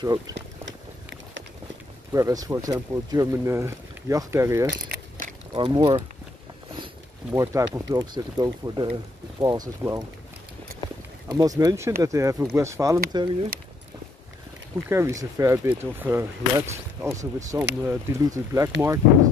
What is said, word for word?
throat. Whereas, for example, German uh, Jagd Terriers are more more type of dogs that go for the, the paws as well. I must mention that they have a Westphalen Terrier who carries a fair bit of uh, red, also with some uh, diluted black markings.